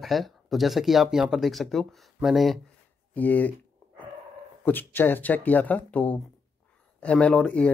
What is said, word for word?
है। तो जैसा कि आप यहाँ पर देख सकते हो, मैंने ये कुछ चेक किया था तो एम एल और ए